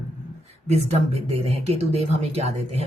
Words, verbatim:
Wisdom दे रहे हैं। केतु देव हमें क्या देते हैं?